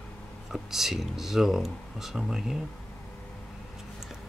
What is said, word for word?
abziehen. So, was haben wir hier?